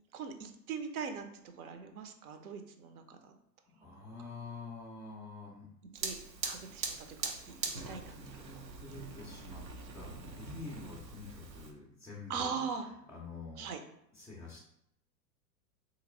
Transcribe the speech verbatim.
今度行ってみたいなってところありますか？ドイツの中だったらなんか。ああ。行きかけてしまったというか、い行きたいなっていう。隠れてしまったビールをとにかく全部ああ、あのはい。制覇し